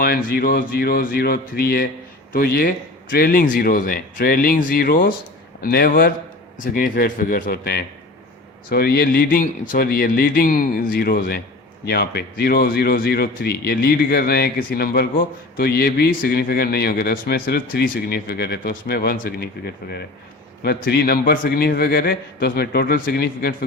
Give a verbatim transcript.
Point zero zero zero three है, तो ये ट्रेलिंग ज़ीरोज़ हैं। Trailing zeros never signified figures होते हैं। सॉरी ये लीडिंग सॉरी ये लीडिंग ज़ीरोज़ हैं। यहाँ पे ज़ीरो ज़ीरो ज़ीरो थ्री ये लीड कर रहे हैं किसी नंबर को, तो ये भी सिग्निफिकेंट नहीं होगा। तो उसमें सिर्फ थ्री सिग्निफिकेंट है, तो उसमें वन सिग्निफिकेंट फिगर है। मतलब थ्री नंबर सिग्निफिकेंट है, तो उसमें टोटल सिग्निफिकेंट